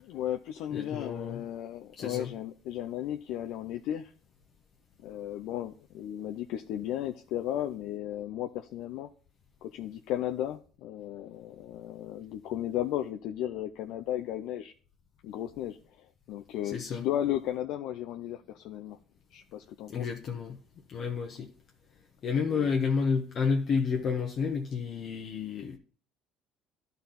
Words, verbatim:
Ouais, plus en hiver. Euh, C'est ouais, ça. j'ai un, j'ai un ami qui est allé en été. Euh, bon, il m'a dit que c'était bien, et cetera. Mais euh, moi, personnellement, quand tu me dis Canada, euh, de premier abord, je vais te dire euh, Canada égale neige, grosse neige. Donc, euh, C'est si je ça. dois aller au Canada, moi, j'irai en hiver, personnellement. Je sais pas ce que t'en penses. Exactement. Ouais, moi aussi. Il y a même euh, également un autre un autre pays que j'ai pas mentionné, mais qui